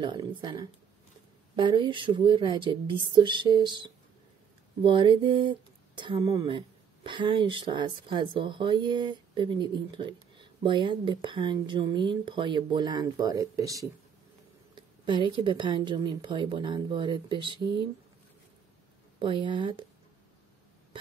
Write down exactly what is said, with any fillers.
لال میزنن. برای شروع رجب بیست و شش وارد تمام پنج تا از فضاهای، ببینید اینطوری باید به پنجمین پای بلند وارد بشیم. برای که به پنجمین پای بلند وارد بشیم باید